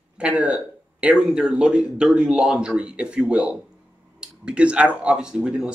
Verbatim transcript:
kind of airing their dirty laundry, if you will. Because I don't, obviously we didn't listen